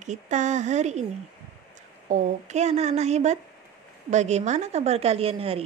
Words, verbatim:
kita hari ini. Oke anak-anak hebat, bagaimana kabar kalian hari ini?